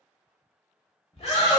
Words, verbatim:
(no speech)